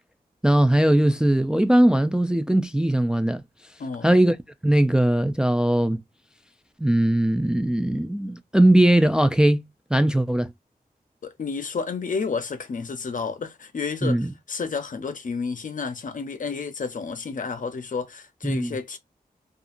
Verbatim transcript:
然后还有就是我一般玩的都是跟体育相关的，还有哦，一个就是那个叫嗯 N B A 的二 K 篮球的。你说 N B A，我是肯定是知道的，因为是嗯涉及到很多体育明星呢，像 N B A 这种兴趣爱好，就说就有些嗯。体